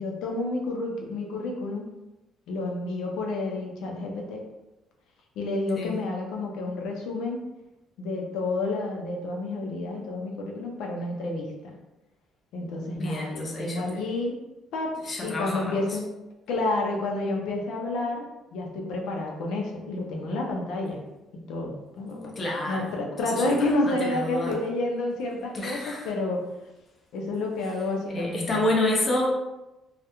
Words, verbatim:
Yo tomo mi curric- mi currículum, lo envío por el chat G P T y le digo que me Sí, haga como que un resumen de todo la, de todas mis habilidades, de todo mi currículum para una entrevista. Entonces, bien, nada, yo entonces ahí tengo ya te, allí, ¡pap! ya Y cuando empiezo, trabajamos. claro, y cuando yo empiece a hablar, ya estoy preparada con eso y lo tengo en la pantalla y todo. Pa, pa, pa. O sea, Claro, tra- entonces trato ya de que está, no no se tenés vea que estoy duda. leyendo ciertas cosas, pero eso es lo que hago Eh, está básicamente. bueno eso